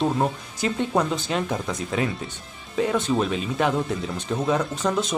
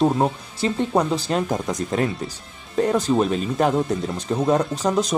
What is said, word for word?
turno siempre y cuando sean cartas diferentes, pero si vuelve limitado tendremos que jugar usando solo